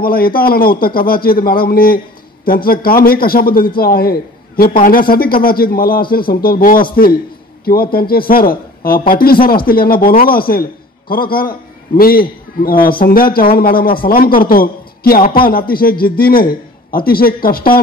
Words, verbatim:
मला येता आलं नव्हतं, कदाचित मॅडमने त्यांचं काम हे कशा पद्धतीचं आहे हे पाहण्यासाठी कदाचित मला असेल, संतोष भाऊ असतील किंवा त्यांचे सर पाटील सर असतील यांना बोलवलं असेल. खरोखर मी संध्या चव्हाण मॅडमला सलाम करतो की आपण अतिशय जिद्दीने, अतिशय कष्टाने